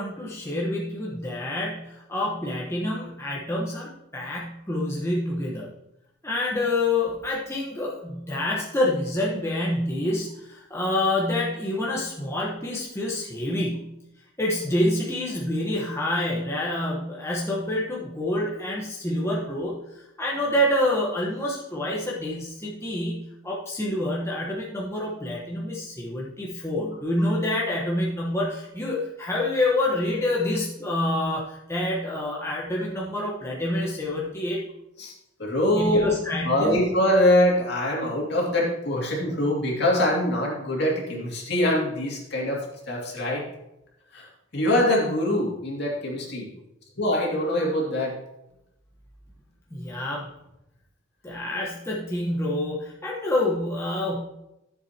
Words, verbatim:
want to share with you that uh, platinum atoms are packed closely together. And uh, I think uh, that's the reason behind this, uh, that even a small piece feels heavy. Its density is very high uh, as compared to gold and silver pro. I know that uh, almost twice the density of silver, the atomic number of platinum is seventy-four. Do you know that atomic number? You have you ever read uh, this uh, that uh, atomic number of platinum is seventy-eight in your Bro, scientist? sorry for that. I'm out of that portion, bro, because I'm not good at chemistry and these kind of stuffs, right? You are the guru in that chemistry. So I don't know about that. Yeah, that's the thing, bro. And uh, uh,